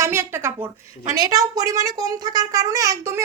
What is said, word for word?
আমি একটা কাপড়, মানে এটাও পরিমাণে কম থাকার কারণে একদমই